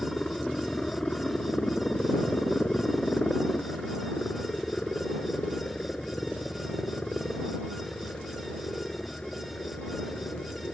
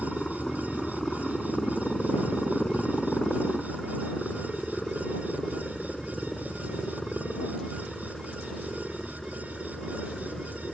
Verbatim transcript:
(no speech)